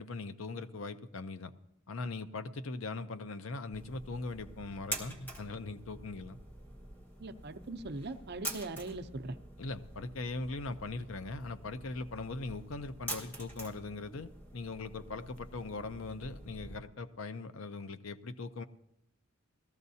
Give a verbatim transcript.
இப்ப நீங்க தூங்குறதுக்கு வாய்ப்பு கம்மி தான். ஆனா நீங்க படுத்துட்டு தியானம் பண்றேன்னு நினைச்சீங்கன்னா, அது நிச்சயமா தூங்க வேண்டிய ப முறை தான். அதனால நீங்க தூங்கிடலாம். இல்ல படுப்புன்னு சொல்லல. படுக்கை அறையில சொல்றேன். இல்ல படுக்கை அறையிலயும் நான் பண்ணியிருக்கிறேங்க. ஆனா படுக்கை அறையில பண்ணும்போது நீங்க உட்கார்ந்துட்டு பண்ற வரைக்கும் தூக்கம் வருதுங்கிறது, நீங்க உங்களுக்கு ஒரு பழக்கப்பட்ட உங்க உடம்பு வந்து நீங்க கரெக்ட்டா பயன் அதாவது உங்களுக்கு எப்படி தூக்கம்